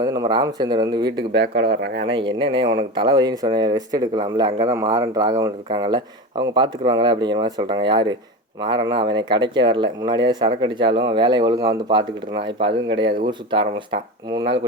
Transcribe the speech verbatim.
வந்து நம்ம ராமச்சந்திரன் வந்து வீட்டுக்கு பேக்கார்டு வர்றாங்க. ஆனால் என்னென்ன உனக்கு தலை வைன்னு சொன்ன ரெஸ்ட் எடுக்கலாம்ல, அங்கே தான் மாறன் ராகவன் இருக்காங்கல்ல, அவங்க பார்த்துக்குருவாங்களே அப்படிங்கிற மாதிரி சொல்கிறாங்க. யார் மாறனா? அவனை கிடைக்க வரல. முன்னாடியாவது சரக்கு அடித்தாலும் வேலையை ஒழுங்காக வந்து பார்த்துக்கிட்டு இருந்தான். இப்போ அதுவும் கிடையாது, ஊர் சுற்ற ஆரம்பிச்சிட்டான். மூணு நாள்